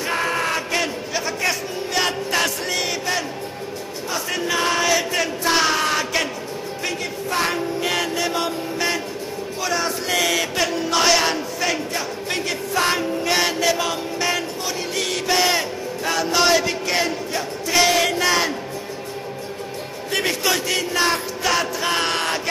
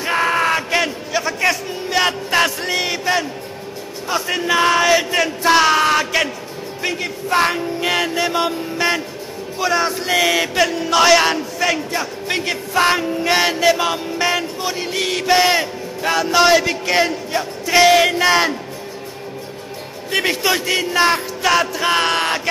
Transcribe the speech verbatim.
Kragen. Wir vergessen wird das Leben aus den alten Tagen. Bin gefangen im Moment, wo das Leben neu anfängt. Ja, bin gefangen im Moment, wo die Liebe ja, neu beginnt. Ja, Tränen, die mich durch die Nacht ertragen.